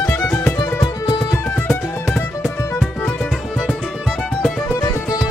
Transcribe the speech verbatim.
(no speech)